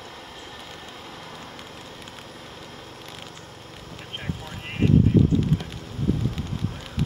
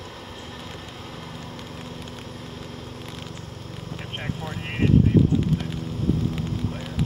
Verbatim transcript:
Check forty-eight H D one six. Clear.